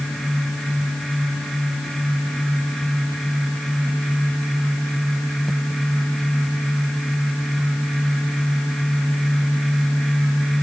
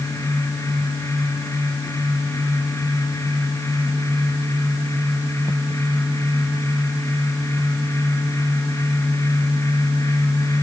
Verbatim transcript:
(no speech)